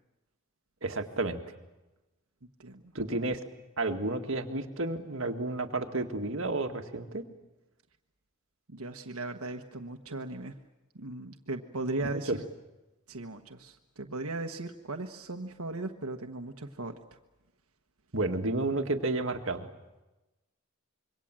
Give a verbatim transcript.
exactamente. Entiendo. ¿Tú tienes alguno que hayas visto en, en alguna parte de tu vida o reciente? Yo sí, la verdad he visto mucho anime. Mm, Te podría Muchos. decir, sí, muchos. Te podría decir cuáles son mis favoritos, pero tengo muchos favoritos. Bueno, dime uno que te haya marcado.